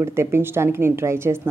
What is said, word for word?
ఇప్పుడు తెప్పించడానికి నేను ట్రై చేస్తున్నాను.